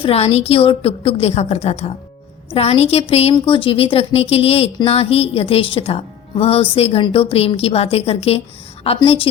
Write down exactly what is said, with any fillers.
रानी की ओर टुक टुक देखा करता था। रानी के प्रेम को जीवित रखने के लिए इतना ही यथेष्ट था। वह उससे घंटों प्रेम की बातें करके अपने